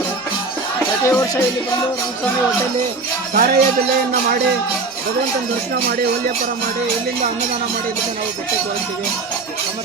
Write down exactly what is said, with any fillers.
ಪ್ರತಿ ವರ್ಷ ಇಲ್ಲಿ ಬಂದು ರಂಗಸ್ವಾಮಿ ಹೋಟೆಲ್ಲಿ ಕಾರಯ್ಯ ಬೆಲೆಯನ್ನು ಮಾಡಿ ಭಗವಂತನ ದರ್ಶನ ಮಾಡಿ ಒಳ್ಳೆಯ ಪರ ಮಾಡಿ ಇಲ್ಲಿಂದ ಅನ್ನದಾನ ಮಾಡಿ ಇದಕ್ಕೆ ನಾವು ಕೊಟ್ಟು ಹೋಗ್ತೀವಿ.